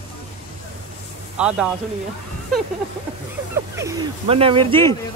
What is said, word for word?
आ दास होनी है मन्ने वीर जी